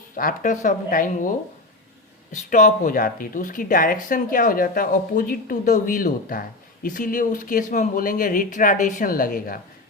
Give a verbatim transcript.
तो after some time वो stop हो जाती है, तो उसकी डायरेक्शन क्या हो जाता है, अपोजिट टू द व्हील होता है, इसीलिए उस केस में हम बोलेंगे रिट्राडेशन लगेगा।